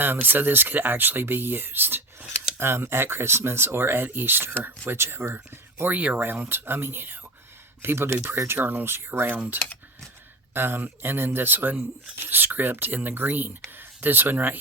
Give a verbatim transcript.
Um, so this could actually be used um, at Christmas or at Easter, whichever, or year-round. I mean, you know, people do prayer journals year-round. Um, and then this one, script in the green. This one right